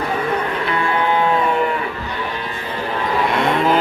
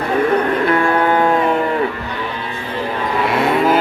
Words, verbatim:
(no speech)